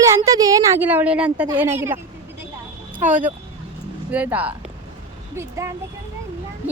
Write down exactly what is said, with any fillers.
ಅಂಥದ್ದು ಏನಾಗಿಲ್ಲ, ಅವಳು ಹೇಳಿ ಅಂಥದ್ದು ಏನಾಗಿಲ್ಲ. ಹೌದು ಬಿದ್ದ ಅಂತ